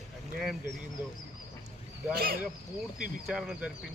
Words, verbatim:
అన్యాయం జరిగిందో దాని మీద పూర్తి విచారణ జరిపి